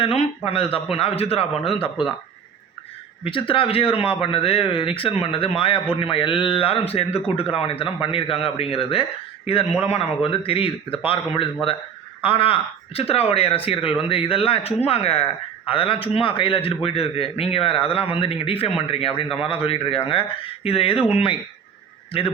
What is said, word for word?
பண்ணது தப்புனா விசித்ரா பண்ணதும் தப்பு தான். விசித்ரா விஜயவர்மா பண்ணது, நிக்சன் பண்ணது, மாயா பூர்ணிமா எல்லாரும் சேர்ந்து கூட்டுக்கலவாணித்தனம் பண்ணியிருக்காங்க அப்படிங்கிறது இதன் மூலமாக நமக்கு வந்து தெரியுது, இதை பார்க்க முடியுது முத. ஆனால் விசித்ராவுடைய ரசிகர்கள் வந்து இதெல்லாம் சும்மாங்க, அதெல்லாம் சும்மா கையில் வச்சுட்டு போயிட்டு இருக்குது, நீங்கள் வேறு அதெல்லாம் வந்து நீங்கள் டிஃபேம் பண்ணுறீங்க அப்படின்ற மாதிரிலாம் சொல்லிகிட்டு இருக்காங்க. இது எது உண்மை?